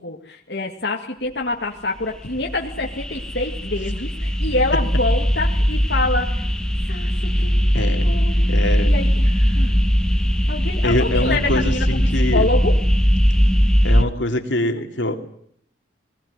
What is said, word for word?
É, Sasuke tenta matar Sakura quinhentas e sessenta e seis vezes e ela volta e fala Sasuke, é, é, e aí alguém, alguém é, é leva essa menina assim como psicólogo? É uma coisa que, que eu